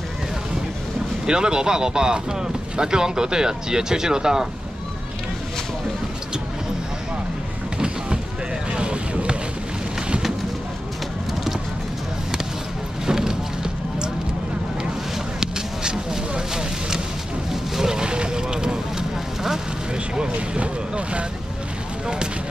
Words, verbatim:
伊拢要五百五百，来叫阮哥底啊，一个手指落打。啊？没习惯好油了。